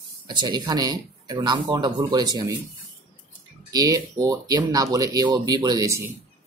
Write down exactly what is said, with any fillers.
আচ্ছা, এখানে একটু নামকরণটা ভুল করেছি আমি, এ ও এম না বলে এ ও বি বলে দিয়েছি।